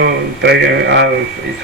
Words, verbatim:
I was